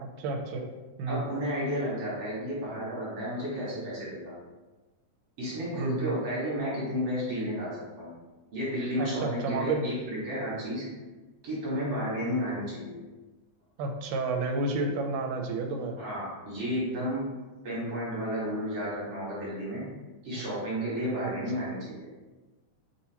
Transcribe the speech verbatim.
अच्छा अच्छा। अब हम्म। उन्हें आइडिया लग जाता है कि ये पहाड़ का बंदा है, मुझे कैसे पैसे देगा। इसमें ग्रुप पे हम्म। होता है कि मैं कितनी बेस्ट डील निकाल सकता हूँ। ये दिल्ली में अच्छा शॉपिंग अच्छा, के वहाँ लिए पे। एक ट्रिक है हर चीज, कि तुम्हें बार्गेनिंग आनी चाहिए। अच्छा, नेगोशिएट करना आना चाहिए तुम्हें। हाँ, ये एकदम पेन पॉइंट वाला रूल याद रखना होगा दिल्ली में, कि शॉपिंग के लिए बार्गेनिंग आनी चाहिए।